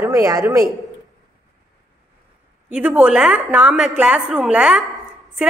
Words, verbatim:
அருமை அருமை. இதுபோல் நாம் கிளாஸ் ரூமில் சில